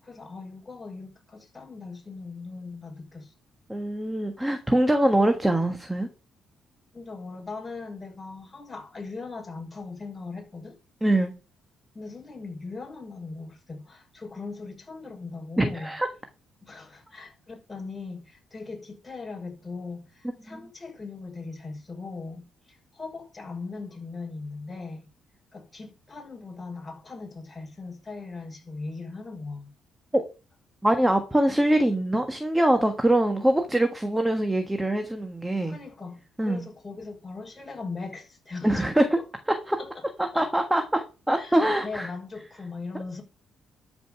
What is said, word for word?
그래서 아, 요가가 이렇게까지 땀 날 수 있는 운동인가 느꼈어. 음, 동작은 어렵지 않았어요? 진짜 어려. 나는 내가 항상 유연하지 않다고 생각을 했거든? 네. 근데 선생님이 유연한다는 거. 그래서 내가 저 그런 소리 처음 들어본다고. 그랬더니 되게 디테일하게 또 상체 근육을 되게 잘 쓰고 허벅지 앞면 뒷면이 있는데 그러니까 뒷판보다는 앞판을 더 잘 쓰는 스타일이라는 식으로 얘기를 하는 거야. 어, 아니, 앞판에 쓸 일이 있나? 신기하다. 그런 허벅지를 구분해서 얘기를 해주는 게. 그러니까 응. 그래서 거기서 바로 신뢰가 맥스 돼가지고 네 만족 후 막 이러면서